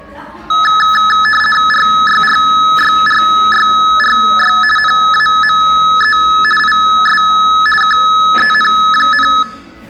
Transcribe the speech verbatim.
(no speech)